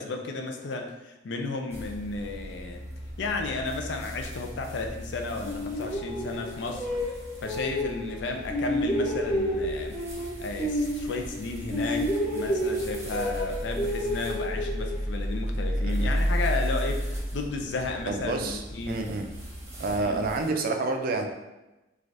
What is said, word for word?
أسباب كده مثلًا منهم إن يعني أنا مثلًا عِشت أهو بتاع تلاتين سَنة والّا خمسة وعشرين سَنة في مصر، فشايف إن فاهم أكمّل مثلًا آآ س شوية سنين هناك مثلًا شايفها فاهم، بحيث إن أنا أبقى عايش مثلًا في بلدين مختلفين، يعني حاجة اللي هو إيه، ضد الزهق طب مثلًا بُص إمم، إمم. آآ أنا عندي بصراحة برضه يعني